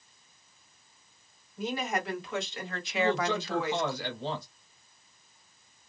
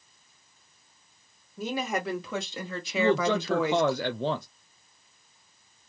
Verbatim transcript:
Nina had been pushed in her chair by the boys. You will judge her cause at once.